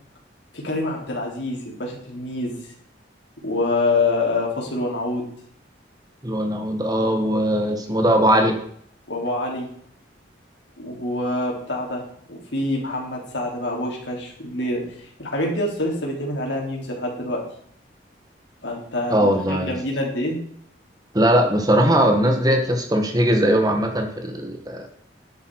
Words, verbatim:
في كريم عبد العزيز، الباشا تلميذ، وفاصل ونعود، الونعود اه واسمه ده ابو علي. وابو علي، وبتاع ده، وفي محمد سعد بقى، بوشكاش والليل. الحاجات دي اصلا لسه بيتعمل عليها ميمز لحد دلوقتي، فانت اه متخيل والله يا اسطى. جامدين قد ايه. لا لا بصراحة الناس ديت يا اسطى مش هيجي زيهم عامة في ال-